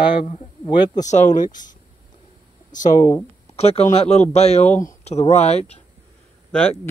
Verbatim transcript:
with the Solix. So click on that little bell to the right. That